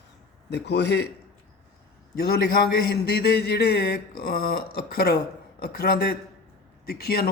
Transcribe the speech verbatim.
ਦੇਖੋ ਇਹ ਜਦੋਂ ਲਿਖਾਂਗੇ ਹਿੰਦੀ ਦੇ ਜਿਹੜੇ ਅੱਖਰ ਅੱਖਰਾਂ ਦੇ ਤਿੱਖੀਆਂ